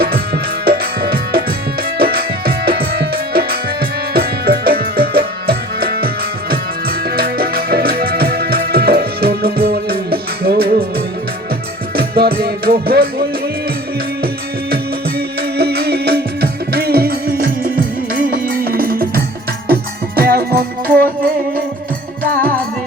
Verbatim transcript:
তরে বহলি কেমন করে